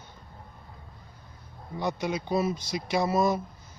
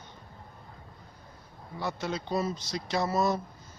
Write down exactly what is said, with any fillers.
La Telecom se cheamă